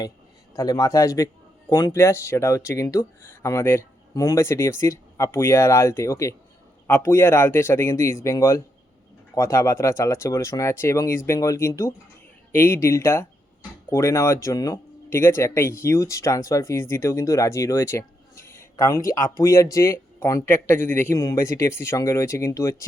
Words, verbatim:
তাহলে মাথায় আসবে কোন প্লেয়ার, সেটা হচ্ছে কিন্তু আমাদের মুম্বাই সিটি এফসির আপুইয়া রালতে। ওকে, আপুইয়া রালতের সাথে কিন্তু ইস্টবেঙ্গল কথাবার্তা চালাচ্ছে বলে শোনা যাচ্ছে, এবং ইস্টবেঙ্গল কিন্তু এই ডিলটা করে নেওয়ার জন্য ঠিক আছে একটা হিউজ ট্রান্সফার ফিস দিতেও কিন্তু রাজি রয়েছে। কারণ কি আপুইয়ার যে কন্ট্রাক্টটা যদি দেখি মুম্বাই সিটি এফসির সঙ্গে রয়েছে কিন্তু হচ্ছে